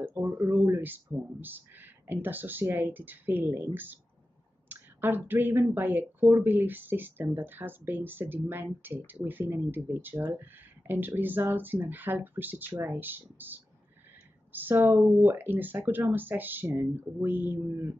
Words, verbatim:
or rule response and associated feelings are driven by a core belief system that has been sedimented within an individual and results in unhelpful situations. So in a psychodrama session, we